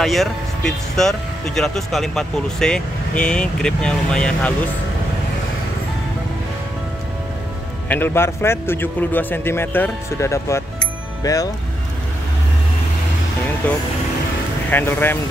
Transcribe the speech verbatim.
Flyer Speedster tujuh ratus kali empat puluh C. Ini gripnya lumayan halus. Handlebar flat tujuh puluh dua sentimeter, sudah dapat bel. Ini untuk handle rem